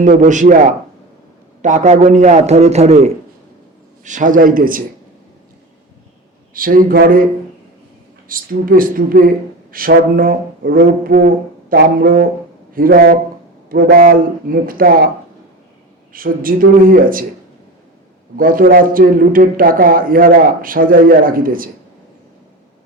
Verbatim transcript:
বসিয়া টাকা গনিয়া থরে থরে সাজাইতেছে। সেই ঘরে স্তূপে স্তূপে স্বর্ণ, রৌপ্য, তাম্র, হীরক, প্রবাল, মুক্তা সজ্জিত রহিয়াছে। গত রাত্রে লুটের টাকা ইহারা সাজাইয়া রাখিতেছে।